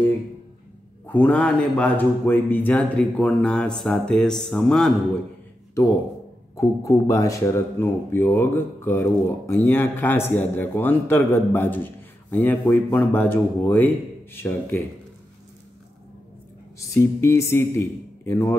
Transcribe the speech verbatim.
ખૂણા અને બાજુ કોઈ બીજા ત્રિકોણના સાથે સમાન હોય તો ખૂખુબા શરતનો ઉપયોગ કરવો। અહીંયા ખાસ યાદ રાખો અંતર્ગત બાજુ છે, અહીંયા કોઈ પણ બાજુ હોઈ શકે। સીપીસીટી એનો